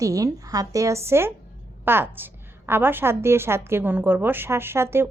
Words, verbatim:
তিন, হাতে আছে পাঁচ। আবার সাত দিয়ে সাতকে গুণ করব, সাত সাতে